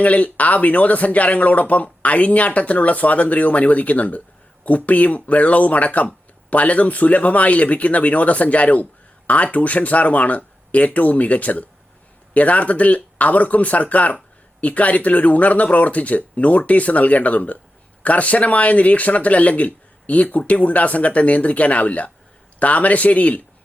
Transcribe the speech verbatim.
ങ്ങളിൽ ആ വിനോദസഞ്ചാരങ്ങളോടൊപ്പം അഴിഞ്ഞാട്ടത്തിനുള്ള സ്വാതന്ത്ര്യവും അനുവദിക്കുന്നുണ്ട്. കുപ്പിയും വെള്ളവും അടക്കം പലതും സുലഭമായി ലഭിക്കുന്ന വിനോദസഞ്ചാരവും ആ ട്യൂഷൻ സാറുമാണ് ഏറ്റവും മികച്ചത്. യഥാർത്ഥത്തിൽ അവർക്കും സർക്കാർ ഇക്കാര്യത്തിൽ ഒരു ഉണർന്ന് പ്രവർത്തിച്ച് നോട്ടീസ് നൽകേണ്ടതുണ്ട്. കർശനമായ നിരീക്ഷണത്തിലല്ലെങ്കിൽ ഈ കുട്ടി ഗുണ്ടാ സംഘത്തെ നിയന്ത്രിക്കാനാവില്ല. താമരശ്ശേരിയിൽ